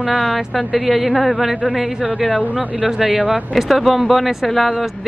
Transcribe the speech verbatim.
Una estantería llena de panetones y solo queda uno, y los de ahí abajo. Estos bombones helados de